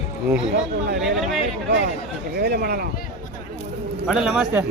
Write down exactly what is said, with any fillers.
Madam నమస్తే.